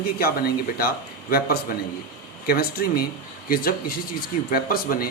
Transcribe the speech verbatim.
कि क्या बनेंगे बेटा, वेपर्स बनेंगी। केमिस्ट्री में कि जब किसी चीज़ की वेपर्स बने